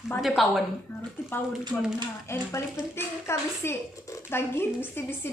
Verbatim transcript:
Roti pawon. Roti pawon pun. Hmm. Ha. And paling penting kan bisi daging mesti bisi